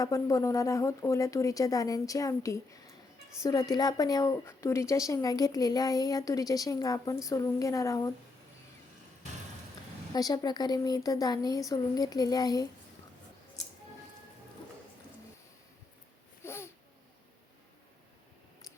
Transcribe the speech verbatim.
आपण बनवणार आहोत ओल्या तुरीच्या दाण्यांची आमटी। सुरुवातीला आपण या तुरीच्या शेंगा घेतलेल्या आहे। या तुरीच्या शेंगा आपण सोलून घेणार आहोत। अशा प्रकारे मी इथं दाणे हे सोलून घेतलेले आहे।